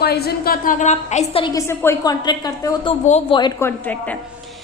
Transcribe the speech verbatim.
Poison का था। अगर आप इस तरीके से कोई कॉन्ट्रैक्ट करते हो तो वो वॉइड कॉन्ट्रैक्ट है।